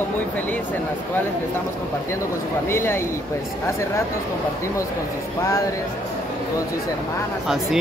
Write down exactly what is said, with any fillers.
Muy feliz en las cuales estamos compartiendo con su familia y pues hace ratos compartimos con sus padres, con sus hermanas. Así.